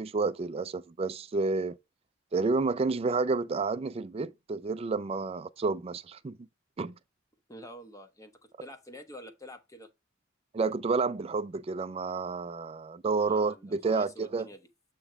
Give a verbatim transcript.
مفيش وقت للأسف، بس آه، تقريبا ما كانش في حاجة بتقعدني في البيت غير لما أتصاب مثلا. لا والله، يعني انت كنت بتلعب في نادي ولا بتلعب كده؟ لا، كنت بلعب بالحب كده مع اه دورات بتاع الخماسي كده. والدنيا دي.